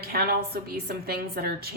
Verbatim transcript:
can also be some things that are